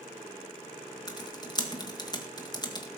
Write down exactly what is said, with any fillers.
(no speech)